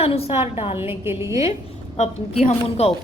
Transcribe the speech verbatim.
अनुसार डालने के लिए अब कि हम उनका